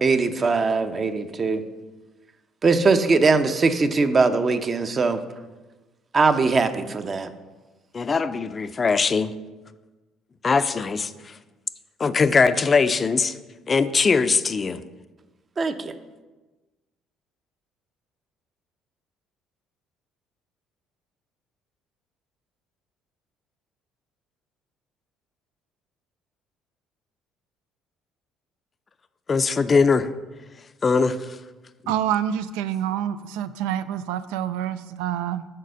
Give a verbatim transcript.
eighty-five, eighty-two. But it's supposed to get down to sixty-two by the weekend, so I'll be happy for that. Yeah, that'll be refreshing. That's nice. Well, congratulations, and cheers to you. Thank you. What's for dinner, Anna? Oh, I'm just getting home. So tonight was leftovers. Uh,